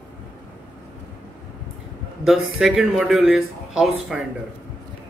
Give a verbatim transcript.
The second module is House Finder.